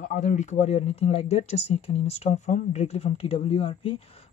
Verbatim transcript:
other recovery or anything like that. Just you can install from directly from T W R P.